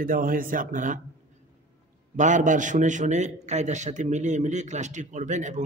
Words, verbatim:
দেওয়া হয়েছে। আপনারা বারবার শুনে শুনে কায়দার সাথে মিলিয়ে মিলিয়ে ক্লাসটি করবেন এবং